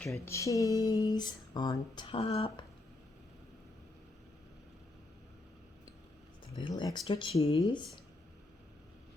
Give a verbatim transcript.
extra cheese on top. A little extra cheese.